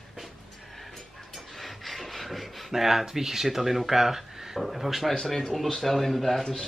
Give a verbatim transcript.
Nou ja, het wiegje zit al in elkaar. En volgens mij is het alleen het onderstel inderdaad. Dus